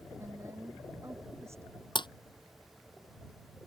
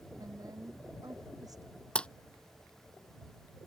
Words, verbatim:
And then, oh,